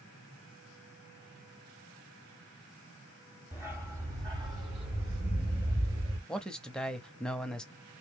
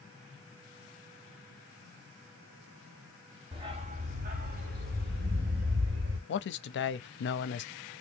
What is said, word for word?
What is today known as